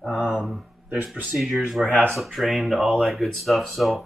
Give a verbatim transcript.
Um, there's procedures, we're HACCP trained, all that good stuff. So